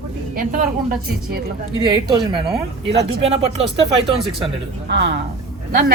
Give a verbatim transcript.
ఎంత వరకు ఉండొచ్చు ఈ చీరలు? ఇది ఎయిట్ థౌసండ్ మేడం. ఇలా దుపేనా పట్లు వస్తే ఫైవ్ థౌసండ్ సిక్స్ హండ్రెడ్.